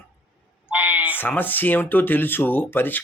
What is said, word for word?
సమస్య ఏమిటో తెలుసు, పరిష్కారం